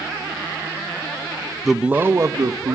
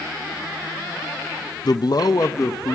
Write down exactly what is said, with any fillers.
The blow of the